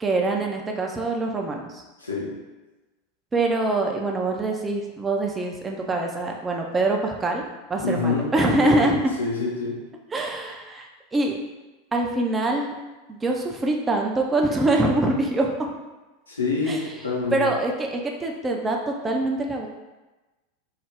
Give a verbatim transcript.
que eran en este caso los romanos. Sí. Pero, y bueno, vos decís, vos decís en tu cabeza, bueno, Pedro Pascal va a ser malo. Sí, sí, sí. Y al final yo sufrí tanto cuando él murió. Sí. Claro. Pero es que, es que te, te da totalmente la